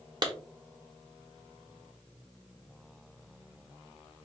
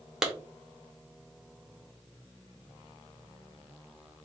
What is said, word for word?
(no speech)